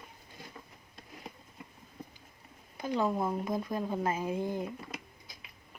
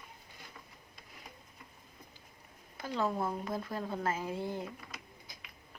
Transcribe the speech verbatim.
พัดลมของเพื่อนๆคนไหนที่